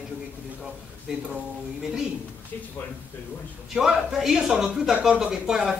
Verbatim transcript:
giochetti dentro, dentro i vetrini. Sì, ci vuole il peluche. Ci vuole, io sono più d'accordo che poi alla fine